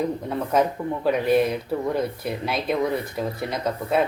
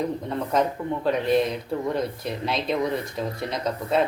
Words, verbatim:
நம்ம கருப்பு மூக்கடலையை எடுத்து ஊற வச்சு நைட்டே ஊற வச்சுட்டேன் ஒரு சின்ன கப்புக்கு.